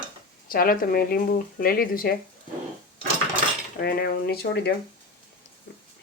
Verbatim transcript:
ચાલો તો મેં લીંબુ લઈ લીધું છે, હવે એને હું નીચોડી દઉં.